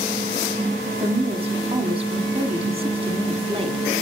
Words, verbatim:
The nearest platform is from forty to sixty minutes late.